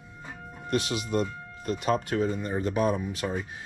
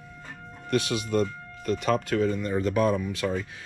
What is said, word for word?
This is the, the top to it, and or the bottom, I'm sorry.